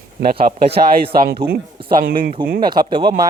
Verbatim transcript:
นะครับกระชายสั่งถุงสั่งหนึ่งถุงนะครับแต่ว่ามา